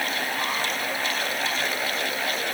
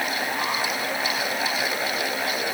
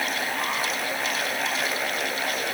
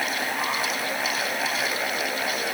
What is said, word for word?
(no speech)